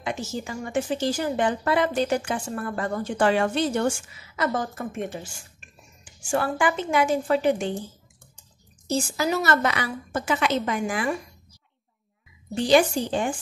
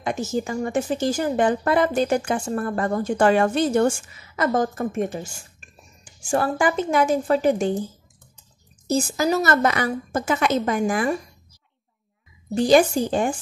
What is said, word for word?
at i-hit ang notification bell para updated ka sa mga bagong tutorial videos about computers. So, ang topic natin for today is ano nga ba ang pagkakaiba ng B S C S